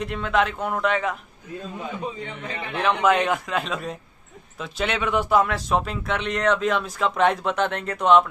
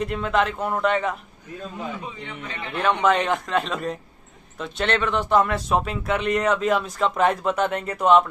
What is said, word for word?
जिम्मेदारी कौन उठाएगा? विरम भाई का डायलॉग है। तो चलिए फिर दोस्तों, हमने शॉपिंग कर ली है, अभी हम इसका प्राइस बता देंगे तो आप